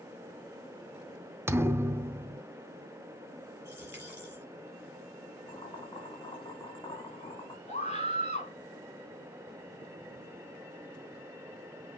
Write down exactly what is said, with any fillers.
(no speech)